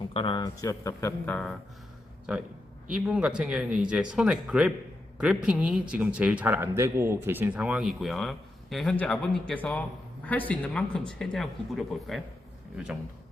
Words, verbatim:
손가락 쥐었다 폈다. 자, 이분 같은 경우에는 이제 손에 그래프, 그래핑이 지금 제일 잘 안 되고 계신 상황이고요. 현재 아버님께서 할 수 있는 만큼 최대한 구부려 볼까요? 이 정도.